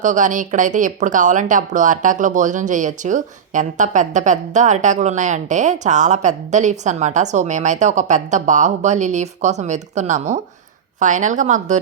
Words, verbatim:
కానీ ఇక్కడైతే ఎప్పుడు కావాలంటే అప్పుడు అరిటాకులో భోజనం చేయొచ్చు. ఎంత పెద్ద పెద్ద అరిటాకులు ఉన్నాయంటే చాలా పెద్ద లీఫ్స్ అనమాట. సో మేమైతే ఒక పెద్ద బాహుబలి లీఫ్ కోసం వెతుకుతున్నాము. ఫైనల్గా మాకు దొరికి